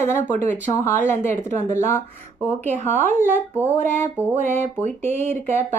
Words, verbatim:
தானே போட்டு வச்சோம், ஹால்லேருந்து எடுத்துகிட்டு வந்துடலாம். ஓகே, ஹாலில் போகிறேன் போகிறேன் போயிட்டே இருக்க